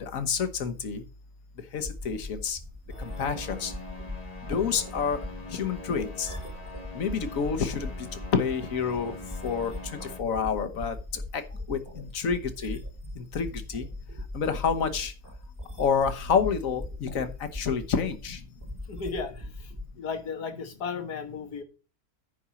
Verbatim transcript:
the uncertainty, the hesitations, the compassions. Those are human traits. Maybe the goal shouldn't be to play hero for twenty-four hours, but to act with integrity, integrity, no matter how much or how little you can actually change. Yeah, like the like the Spider-Man movie.